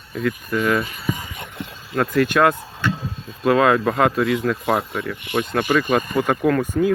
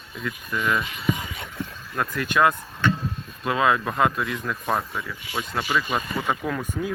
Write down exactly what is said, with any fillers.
від, на цей час впливають багато різних факторів. Ось, наприклад, по такому снігу